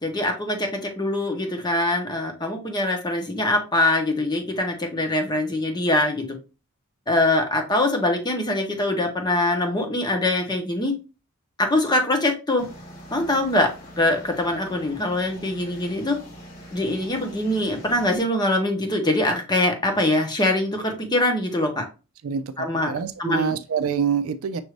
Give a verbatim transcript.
Jadi aku ngecek-ngecek dulu gitu kan, eee, "Kamu punya referensinya apa?" Gitu. Jadi kita ngecek dari referensinya dia gitu. Eee, atau sebaliknya misalnya kita udah pernah nemu nih ada yang kayak gini, aku suka cross check tuh, "Kamu tahu nggak?" Ke ke teman aku nih, "Kalau yang kayak gini-gini tuh di ininya begini, pernah nggak sih lu ngalamin gitu?" Jadi, ah, kayak apa ya, sharing tukar pikiran gitu loh, Kak. Sharing tukar Sama pikiran sama temen. sharing itunya